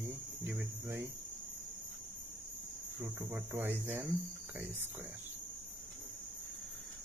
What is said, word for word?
divided by root over twice n chi square.